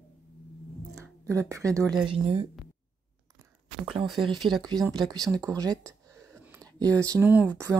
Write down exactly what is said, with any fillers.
de la purée d'oléagineux. Donc là on vérifie la cuisson, la cuisson des courgettes. Et euh, sinon vous pouvez